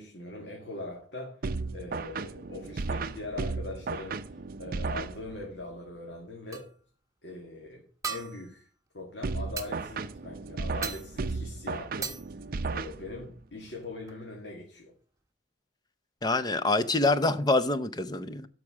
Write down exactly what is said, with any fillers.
düşünüyorum. Ek olarak da e, ofisteki diğer arkadaşların e, aldığı meblağları öğrendim ve e, en büyük problem adaletsizlik bence. Adaletsizlik hissiyatı e, benim iş yapabilmemin önüne geçiyor. Yani I T'ler daha fazla mı kazanıyor?